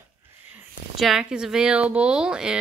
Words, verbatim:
Jack is available, and